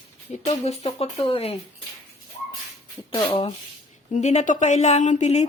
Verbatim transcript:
Ito, gusto ko to eh. Ito oh. Hindi na to kailangan pilitin.